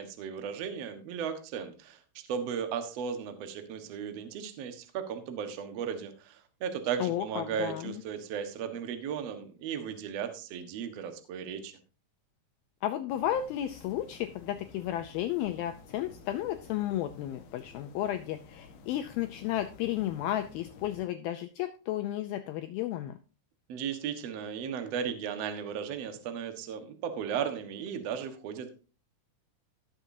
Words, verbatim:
свои выражения или акцент, чтобы осознанно подчеркнуть свою идентичность в каком-то большом городе. Это также О, как, помогает да. чувствовать связь с родным регионом и выделяться среди городской речи. А вот бывают ли случаи, когда такие выражения или акцент становятся модными в большом городе, и их начинают перенимать и использовать даже те, кто не из этого региона? Действительно, иногда региональные выражения становятся популярными и даже входят